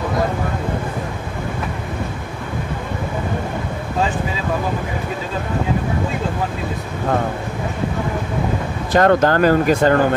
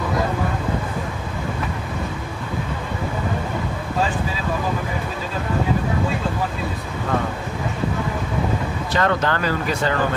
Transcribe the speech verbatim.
काश मेरे बाबा वगैरह की जगह दुनिया में कोई भगवान नहीं दे सकता। हाँ, चारों धाम है उनके शरणों में।